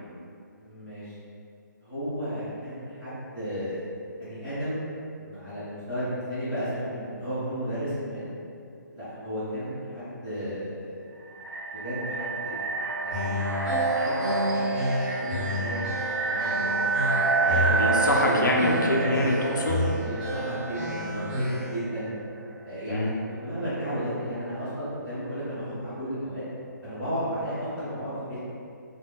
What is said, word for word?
ماشي. هو كان حد بني آدم على المستوى الإنساني بقى سيبك من إن هو يكون مدرس كمان، لأ هو كان حد بجد حد يعني حد أنا باحب الناس، حد بينصحني في حياتي، بينصحك يعني وكده يعني تقصد؟ آه بينصحك جدًا، نصيح جدًا. آآ يعني كنت بقى بارجع أودّني، يعني أنا أصلًا زي ما باقول لك أنا باخد معاه كل المواد، فأنا باقعد معاه أكتر ما باقعد في بيتنا.